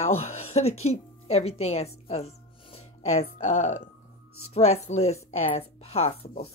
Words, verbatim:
to keep everything as as as uh, stressless as possible.